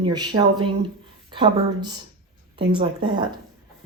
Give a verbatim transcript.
your shelving, cupboards, things like that.